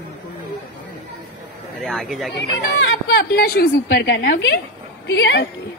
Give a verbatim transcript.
अरे आगे जाके आपको अपना शूज ऊपर करना, ओके क्लियर?